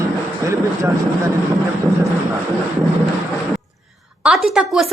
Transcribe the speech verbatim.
గెలిపించాల్సిందని విజ్ఞప్తి చేస్తున్నారు. అతి తక్కువ